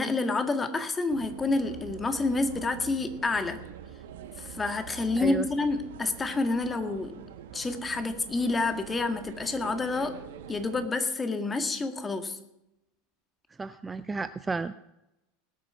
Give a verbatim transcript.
نقل العضلة احسن وهيكون الماسل ماس بتاعتي اعلى، فهتخليني ايوه. مثلا استحمل ان انا لو شلت حاجة تقيلة بتاع ما تبقاش العضلة يا دوبك بس للمشي وخلاص. صح، معاكي حق فعلا.